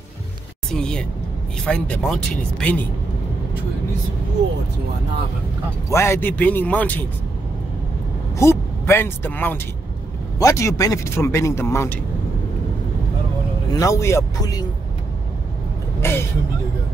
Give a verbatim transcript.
Here, we find the mountain is burning. Why are they burning mountains? Who burns the mountain? What do you benefit from burning the mountain? Now we are pulling. Hey.